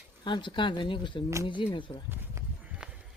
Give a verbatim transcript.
आमचा कांदा निघतो मी जी ना तुला